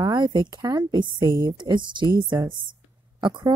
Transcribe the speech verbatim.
They can be saved is Jesus. Across